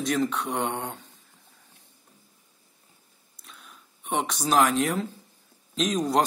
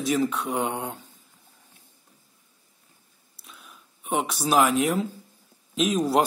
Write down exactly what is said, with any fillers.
один к, к знаниям, и у вас